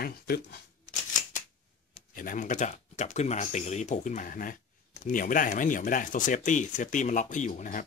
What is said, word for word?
ปึ๊บเห็นไหมมันก็จะกลับขึ้นมาติ่งตัวนี้โผล่ขึ้นมานะเหนียวไม่ได้เห็นไหมเหนียวไม่ได้ตัวเซฟตี้เซฟตี้มันล็อกให้อยู่นะครับ